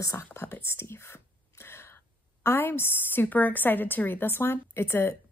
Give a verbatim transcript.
Sock Puppet Steve. I'm super excited to read this one. It's a